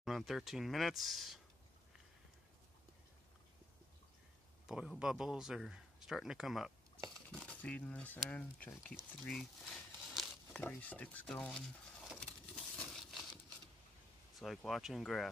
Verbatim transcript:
On thirteen minutes. Boil bubbles are starting to come up. Keep feeding this in. Try to keep three three sticks going. It's like watching grass.